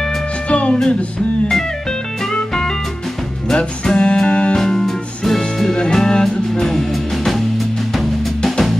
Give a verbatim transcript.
stone in the sand. That sand, it sifts to the hand of man.